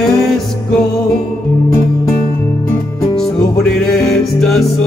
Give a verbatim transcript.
Sufrir esta soledad.